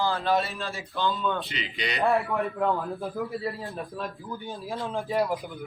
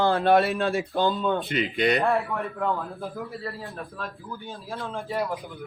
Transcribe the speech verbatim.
ਹਾਂ ਨਾਲ ਇਹਨਾਂ ਦੇ ਕੰਮ ਠੀਕ ਹੈ। ਇਹ ਇੱਕ ਵਾਰੀ ਭਰਾਵਾਂ ਨੂੰ ਦੱਸੋ ਕਿ ਜਿਹੜੀਆਂ ਨਸਲਾਂ ਜੂਹ ਦੀਆਂ ਹੁੰਦੀਆਂ ਨੇ ਉਹਨਾਂ ਚ ਇਹ ਵਸਵ